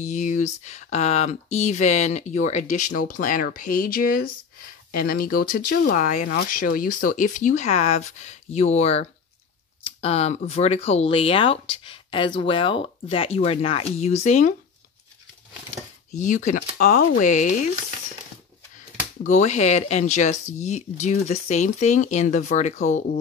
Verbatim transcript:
use um, even your additional planner pages. And let me go to July and I'll show you. So if you have your um, vertical layout as well that you are not using, you can always go ahead and just do the same thing in the vertical